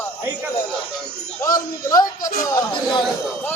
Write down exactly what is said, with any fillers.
కార్మికుల ఐక్యత